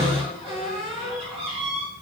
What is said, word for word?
(no speech)